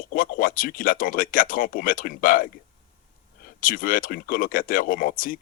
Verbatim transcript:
Pourquoi crois-tu qu'il attendrait quatre ans pour mettre une bague? Tu veux être une colocataire romantique